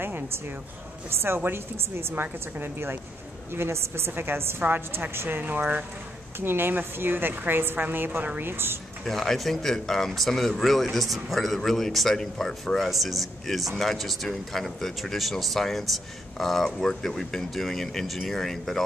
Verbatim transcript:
plan to? If so, what do you think some of these markets are going to be like, even as specific as fraud detection, or can you name a few that Cray is finally able to reach? Yeah, I think that um, some of the really, this is part of the really exciting part for us is is not just doing kind of the traditional science uh, work that we've been doing in engineering, but